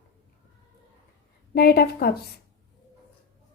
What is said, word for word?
Knight of Cups.